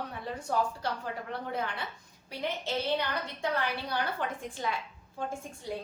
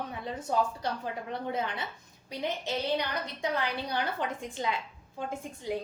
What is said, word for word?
നല്ലൊരു സോഫ്റ്റ് കംഫർട്ടബിളും കൂടെയാണ്. പിന്നെ എലിയൻ ആണ്, വിത്ത് ലൈനിങ് ആണ്, forty six forty six length.